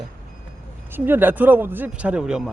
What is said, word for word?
심지어 레트로하고도 찝 차려 우리 엄마.